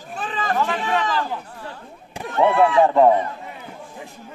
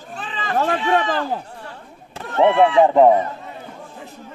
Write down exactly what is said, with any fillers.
Bozan darba.